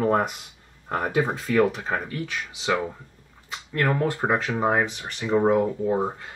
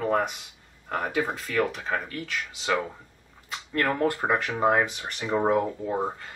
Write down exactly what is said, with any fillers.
nonetheless, uh, different feel to kind of each. So, you know, most production knives are single row or